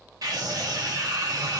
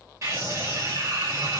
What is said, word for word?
(no speech)